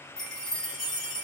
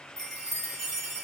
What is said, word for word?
(no speech)